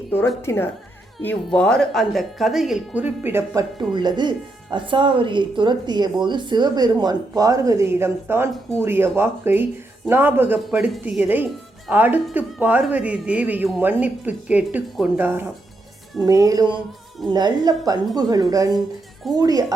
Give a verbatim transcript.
துரத்தினார். இவ்வாறு அந்த கதையில் குறிப்பிடப்பட்டுள்ளது. அசாவரியை துரத்திய போது சிவபெருமான் பார்வதியிடம் தான் கூறிய வாக்கை ஞாபகப்படுத்தியதை அடுத்து பார்வதி தேவியும் மன்னிப்பு கேட்டு கொண்டாராம். மேலும் நல்ல பண்புகளுடன் கூடிய